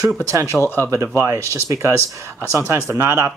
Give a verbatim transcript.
true potential of a device, just because uh, sometimes they're not optimized